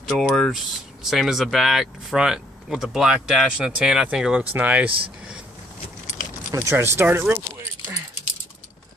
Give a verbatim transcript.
Doors, same as the back. Front with the black dash and the tin, I think it looks nice. I'm gonna try to start it real quick.